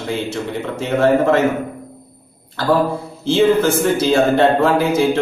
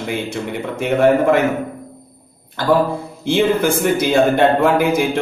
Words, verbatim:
ഏറ്റവും വലിയ പ്രത്യേകത എന്ന് പറയുന്നത്. അപ്പം ഈ ഒരു ഫെസിലിറ്റി, അതിന്റെ അഡ്വാൻറ്റേജ് ഏറ്റവും